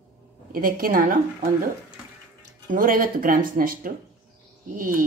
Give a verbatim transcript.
ಇದಕ್ಕೆ ನಾನು ಒಂದು ನೂರೈವತ್ತು ಗ್ರಾಮ್ಸ್ನಷ್ಟು ಈ